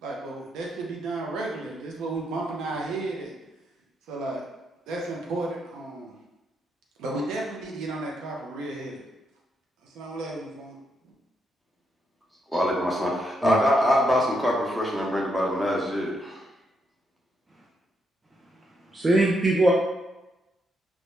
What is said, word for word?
Like, well, that should be done regularly. This is what we bumping our head at. So, like, that's important. Um, but we definitely need to get on that carpet real heavy. That's all I'm laughing for. Well, I live with my son. Uh, I, I buy some carpet freshener and bring it by the masjid. See, people